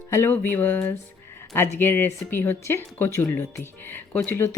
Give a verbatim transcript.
Hello viewers, আজকের recipe হচ্ছে কচুরলতি। কচুরলতি